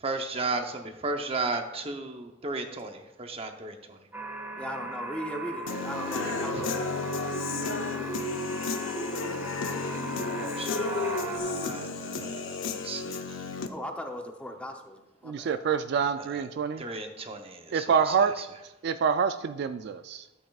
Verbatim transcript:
First John, something. First John two, three and twenty. First John three and twenty. Yeah, I don't know. Read it, read it. I don't know. I don't know. Oh, I thought it was the four Gospels. You said First John three and twenty. Three and twenty. If our hearts, if our hearts condemns us,